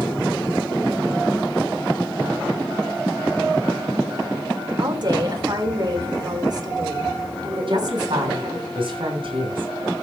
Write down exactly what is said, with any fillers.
All day, a fine wave fell easterly, and the justified was from tears.